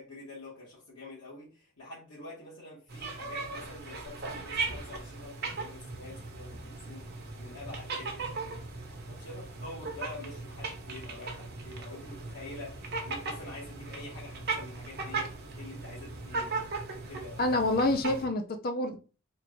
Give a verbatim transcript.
البري ده اللي هو كان شخص جامد قوي لحد دلوقتي. مثلا في حاجات مثلا زي خمسة من ابعد كده شايف التطور ده مش لحد فين ولا لحد فين. لو انت متخيله ان انت مثلا عايزه تجيب اي حاجه احسن من الحاجات دي، ايه اللي انت عايزه تجيبها؟ انا والله شايفه ان التطور